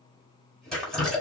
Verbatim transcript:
(no speech)